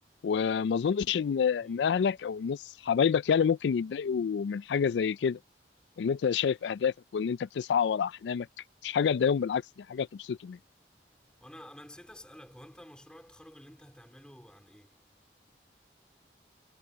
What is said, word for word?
وما اظنش ان ان اهلك او الناس حبايبك يعني ممكن يتضايقوا من حاجه زي كده، ان انت شايف اهدافك وان انت بتسعى ورا احلامك، مش حاجه تضايقهم، بالعكس دي حاجه تبسطهم يعني. وانا انا نسيت اسالك، هو انت مشروع التخرج اللي انت هتعمله عن ايه؟